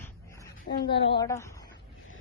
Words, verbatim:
എന്താ റോഡാ